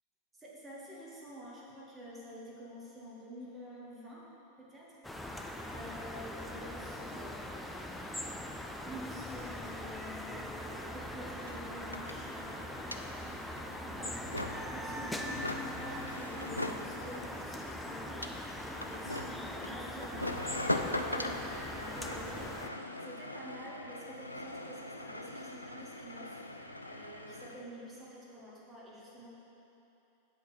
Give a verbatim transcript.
C'est c'est assez récent, hein, je crois que ça a été commencé en deux mille vingt peut-être? Heu, ils avaient aussi, heu, initié des des projets de marche, heu, ils sont connus maintenant pour des slow dance et ils sont justement inspirés de K-pop. C'était pas mal, mais ce qui était plus intéressant, c'était un espèce un peu spin-off, heu, qui s'appelle mille huit cent quatre-vingt-trois et justement